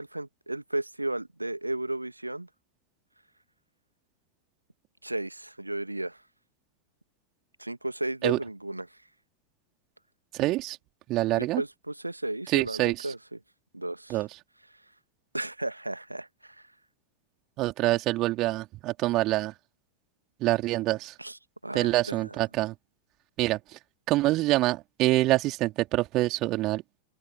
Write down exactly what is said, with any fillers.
el, el festival de Eurovisión? Seis, yo diría. Cinco, seis, Euro. Ninguna. ¿Seis? ¿La larga? Pues puse seis. Sí, seis. Dos. Dos. Otra vez él vuelve a, a tomar la, las riendas del asunto acá. Mira, ¿cómo se llama el asistente profesional